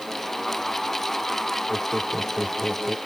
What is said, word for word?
(no speech)